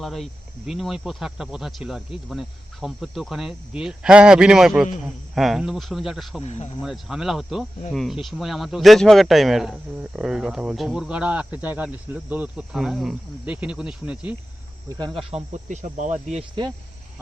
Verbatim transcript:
আর ওই বিনিময় প্রথা একটা প্রথা ছিল আর কি, মানে সম্পত্তি ওখানে দিয়ে হ্যাঁ হ্যাঁ বিনিময় প্রথা, হ্যাঁ হিন্দু মুসলিমের যে একটা মানে ঝামেলা হতো সেই সময় আমাদের দেশভাগের টাইমের ওই কথা বলছি। গোবরগাড়া একটা জায়গা ছিল দৌলতপুর থানায়, দেখিনি কোনদিন শুনেছি, ওইখানকার সম্পত্তি সব বাবা দিয়ে এসছে।